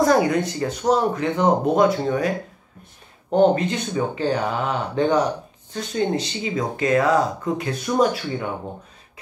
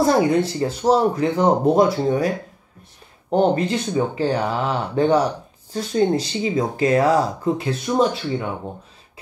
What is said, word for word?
항상 이런 식이야. 수학은 그래서 뭐가 중요해? 어, 미지수 몇 개야. 내가 쓸 수 있는 식이 몇 개야. 그 개수 맞추기라고.